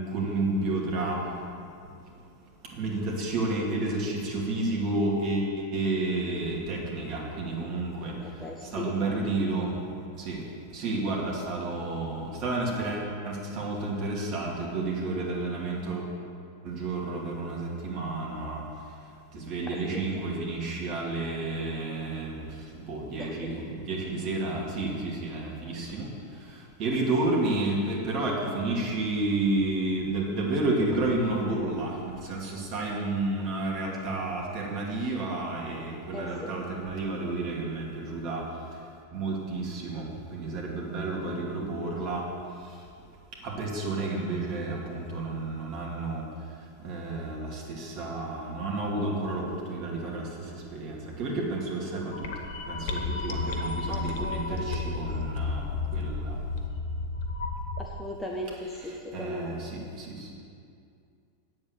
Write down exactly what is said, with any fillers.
con un dubbio tra meditazione ed esercizio fisico e, e tecnica, quindi comunque è stato un bel ritiro. Sì, sì, guarda, è stato, è stata un'esperienza, è stata molto interessante, dodici ore di allenamento al giorno per una settimana, ti svegli alle cinque, finisci alle boh, dieci, dieci di sera, sì, sì, sì, è fighissimo. E ritorni, però ecco, finisci, davvero ti ritrovi in una bolla, nel senso stai in una realtà alternativa e quella realtà alternativa devo dire che mi è piaciuta moltissimo, quindi sarebbe bello poi riproporla a persone che invece appunto non, non hanno eh, la stessa, non hanno avuto ancora l'opportunità di fare la stessa esperienza, anche perché penso che serva a tutti, penso che tutti quanti abbiamo bisogno di connetterci con Assolutamente sì, secondo me. Eh, sì, sì, sì.